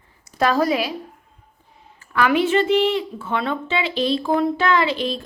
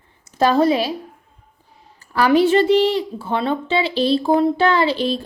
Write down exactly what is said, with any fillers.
তাহলে আমি যদি ঘনকটার এই কোণটা আর এই